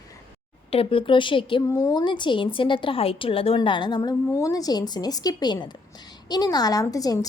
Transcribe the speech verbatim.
Triple ക്രോഷയ്ക്ക് മൂന്ന് ചെയിൻസിൻ്റെ അത്ര height ഉള്ളത് കൊണ്ടാണ് നമ്മൾ മൂന്ന് ചെയിൻസിനെ സ്കിപ്പ് ചെയ്യുന്നത്. ഇനി നാലാമത്തെ ചെയിൻ